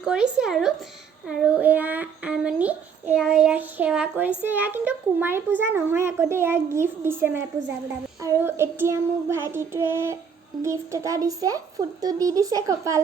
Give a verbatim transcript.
কৰিছে আৰু আৰু এয়া আইমণি এয়া এয়া সেৱা কৰিছে এয়া কিন্তু কুমাৰী পূজা নহয় আকতে এয়া গিফ্ট দিছে মানে পূজা আৰু এতিয়া মোক ভাইটিটোৱে গিফ্ট এটা দিছে ফুটটো দি দিছে কপাল